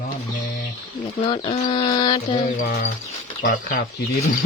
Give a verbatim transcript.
นอนแน่อยากนอนเออเธอว่าปากขาบขี้ดิน